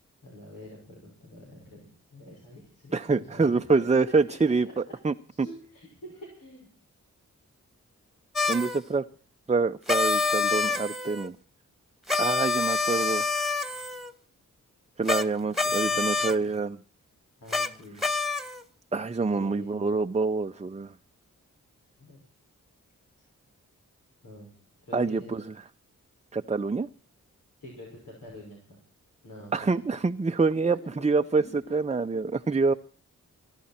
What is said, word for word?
A ver, pero pues de chiripa. ¿Dónde se fra fra fabrica el Don Artemio? Ah, yo me acuerdo que la habíamos, ahorita no sabían. Ay, somos muy bobos, bobos, ¿verdad? Ay, yo puse ¿Cataluña? Sí, creo que es Cataluña. No. Yo ya, yo iba a puesto Canario. Yo